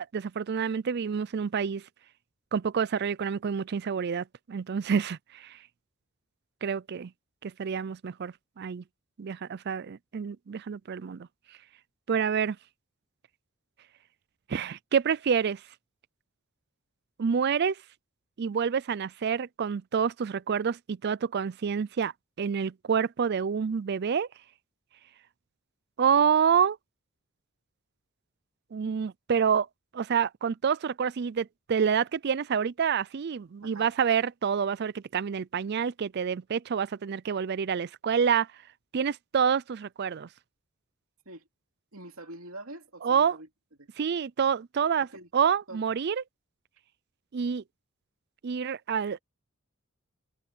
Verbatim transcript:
desafortunadamente vivimos en un país con poco desarrollo económico y mucha inseguridad. Entonces, creo que, que estaríamos mejor ahí, viaja, o sea, en- viajando por el mundo. Pero a ver, ¿qué prefieres? ¿Mueres y vuelves a nacer con todos tus recuerdos y toda tu conciencia en el cuerpo de un bebé? ¿O Mm, pero, o sea, con todos tus recuerdos y de, de la edad que tienes ahorita, así, y Ajá. vas a ver todo, vas a ver que te cambien el pañal, que te den pecho, vas a tener que volver a ir a la escuela, tienes todos tus recuerdos. Sí. ¿Y mis habilidades o sin O, habilidades? sí, to- todas, Ok, o todo. morir y ir al,